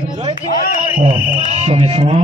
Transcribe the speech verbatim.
તમે